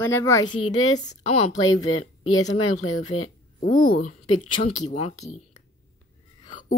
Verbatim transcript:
Whenever I see this, I want to play with it. Yes, I'm going to play with it. Ooh, big chunky wonky.